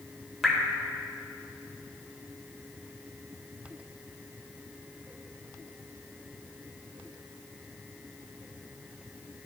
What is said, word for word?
(no speech)